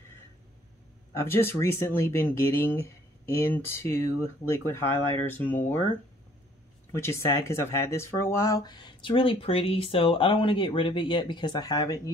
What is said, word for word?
I've just recently been getting into liquid highlighters more, which is sad because I've had this for a while. It's really pretty, so I don't want to get rid of it yet because I haven't